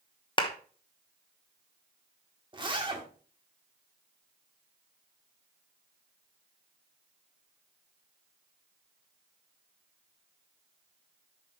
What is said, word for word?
(no speech)